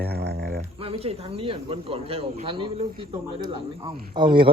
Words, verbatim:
ทางหลังไงเด้อไม่ไม่ใช่ทางนี้อ่ะวันก่อนใครออกทางนี้ไม่รู้ที่ตรงไปด้านหลังนี่เอ้ามี